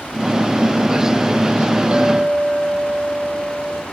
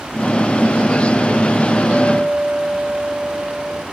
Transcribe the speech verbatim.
(no speech)